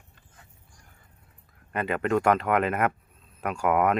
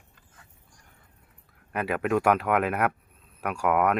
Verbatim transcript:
งั้นเดี๋ยวไปดูตอนทอดเลยนะครับต้องขอ